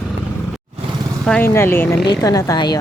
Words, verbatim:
Finally, nandito na tayo.